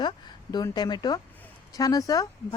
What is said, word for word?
दोन टोमॅटो छान असं